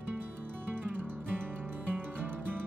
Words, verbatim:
(no speech)